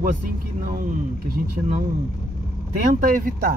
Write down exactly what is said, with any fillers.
Assim que não, que a gente não tenta evitar.